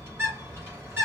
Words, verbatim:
(no speech)